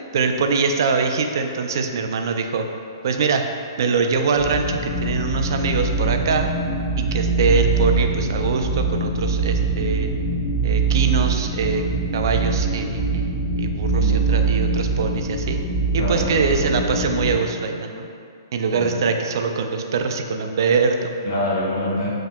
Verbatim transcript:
pero el pony ya estaba viejito, entonces mi hermano dijo, pues mira, me lo llevo al rancho que tienen unos amigos por acá y que esté el pony pues a gusto con otros este, eh, quinos, eh, caballos eh, y burros y, otra, y otros ponis y así, y pues que se la pase muy a gusto allá, ¿no? En lugar de estar aquí solo con los perros y con Lamberto. Claro,